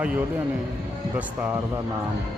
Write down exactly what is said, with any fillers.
ਯੋਧਿਆਂ ਨੇ ਦਸਤਾਰ ਦਾ ਨਾਮ